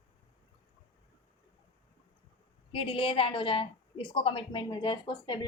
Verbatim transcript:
कि delays and हो जाए, इसको कमिटमेंट मिल जाए, इसको स्टेबिलिटी